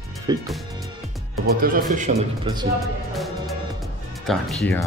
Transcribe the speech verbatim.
Feito. Eu vou até já fechando aqui pra cima. Tá aqui a